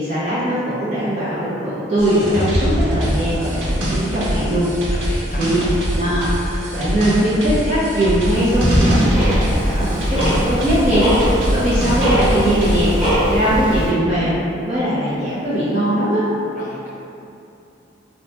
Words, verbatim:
Salad nó cũng đảm bảo được độ tươi trong suốt cái thời gian mà mình chín trong ngày luôn. Thì à, bạn nên khuyến khích khách dùng ngay số điện thoại cái tốt nhất nè, bởi vì sau cái thời gian này rau nó chỉ bị mềm với lại là giảm có bị ngon lắm á.